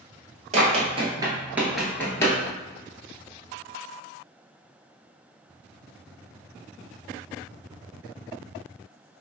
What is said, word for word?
(no speech)